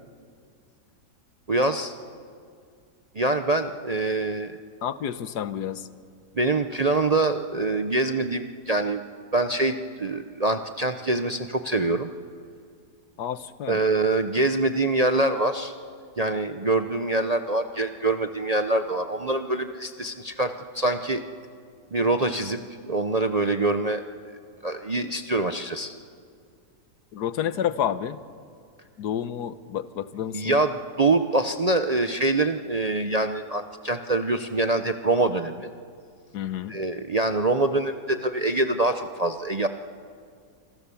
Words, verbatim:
Bu yaz yani ben e, Ne yapıyorsun sen bu yaz? benim planımda e, gezmediğim yani ben şey e, antik kent gezmesini çok seviyorum. Aa, süper. E, gezmediğim yerler var. Yani gördüğüm yerler de var, ge- görmediğim yerler de var. Onların böyle bir listesini çıkartıp sanki bir rota çizip onları böyle görmeyi istiyorum açıkçası. Rota ne tarafı abi? Doğu mu, bat- batıda mısın? Ya Doğu aslında e, şeylerin e, yani antik kentler biliyorsun genelde hep Roma dönemi. Hı hı. E, yani Roma döneminde tabii Ege'de daha çok fazla. Ege